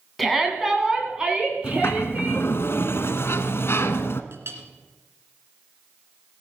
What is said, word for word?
ten dollars? Are you kidding me?